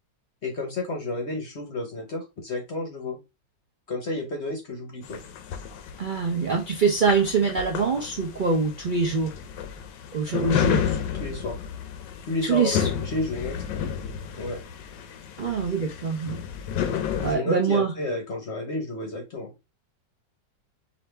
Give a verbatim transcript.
Et comme ça, quand je me réveille, j'ouvre l'ordinateur, directement je le vois. Comme ça, il y a pas de risque que j'oublie, quoi. Ah oui, ah tu fais ça une semaine à l'avance ou quoi? Ou tous les jours? Au jour le jour? Tous les soirs. Tous les Tous soirs les avant de s me coucher, je note. Ouais. Ah oui, d'accord. Je Ouais, bah note et moi après, heu, quand je me réveille, je le vois directement.